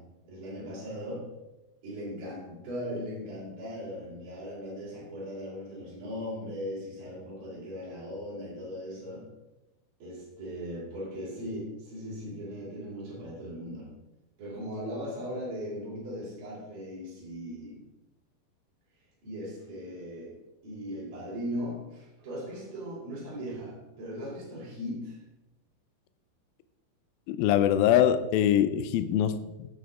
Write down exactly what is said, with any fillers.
el año pasado y le encantó, le encantaron. Y ahora en plan se acuerda de algunos de los nombres y sabe un poco de qué va la onda y todo eso. Este, porque sí, sí, sí, sí, tiene, tiene mucho para todo el mundo. Pero como hablabas ahora de un poquito de Scarface y, y, este, y El Padrino, ¿tú has visto, no es tan vieja, pero tú has visto Hit? La verdad, eh, Hit no,